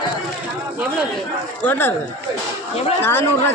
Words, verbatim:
எவ்வளவு நானூறுரூவா